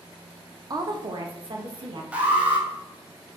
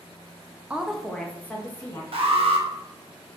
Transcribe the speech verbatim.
All the forests of the Cedar